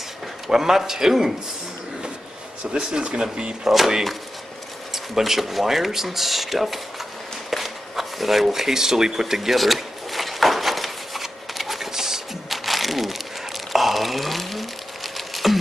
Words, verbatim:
Where are my tunes? So this is going to be probably a bunch of wires and stuff that I will hastily put together. Ooh. Uh,